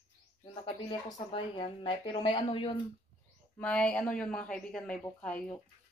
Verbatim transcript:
Yung nakabili ako sa bayan, may, pero may ano yun, may ano yun mga kaibigan, may bukayo.